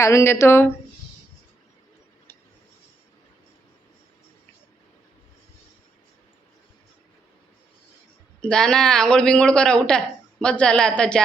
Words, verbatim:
घालून देतो. जा ना, आंघोळ बिंघोळ करा, उठा, बस झाला आता चहा.